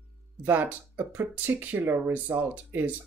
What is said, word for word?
that a particular result is